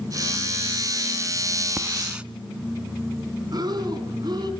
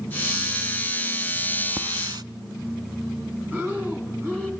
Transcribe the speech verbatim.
(no speech)